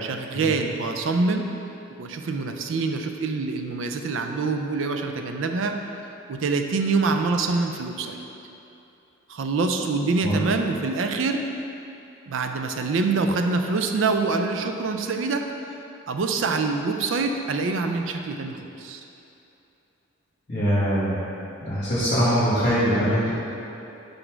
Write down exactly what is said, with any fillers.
شغال واصمم واشوف المنافسين واشوف إيه ال المميزات اللي عندهم وإيه العيوب عشان أتجنبها، وتلاتين يوم عمّال أصمم في الwebsite. خلّصت والدنيا آه. تمام، وفي الآخر بعد ما سلِّمنا وخدنا فلوسنا وقالوا لي شكرًا تسلم إيدك، أبُص على الwebsite ألاقيهم عاملين شكل تاني خالص. ياه! ده إحساس صعب ومخيّب بأمانة.